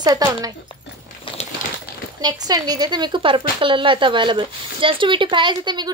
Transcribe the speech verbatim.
అయితే ఉన్నాయి. నెక్స్ట్ అండి ఇదైతే మీకు పర్పుల్ కలర్ లో అయితే అవైలబుల్. జస్ట్ వీటి ప్రైస్ అయితే మీకు